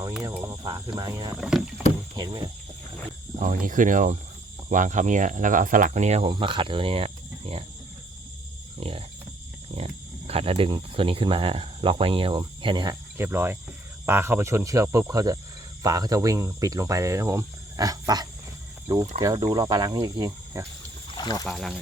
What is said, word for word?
เอาเงี้ยผมเอาฝาขึ้นมาเงี้ยเห็นไหมเอาอันนี้ขึ้นนะครับผมวางคำเงี้ยแล้วก็เอาสลักตัวนี้นะผมมาขัดตัวนี้เนี่ยเนี่ยเนี่ยเนี่ยขัดแล้วดึงตัวนี้ขึ้นมาล็อกไว้เงี้ยผมแค่นี้ฮะเรียบร้อยปลาเข้าไปชนเชือกปุ๊บเขาจะฝาเขาจะวิ่งปิดลงไปเลยนะผมอ่ะไปดูเดี๋ยวดูรอบปลาลังนี่อีกทีนะรอบปลาลัง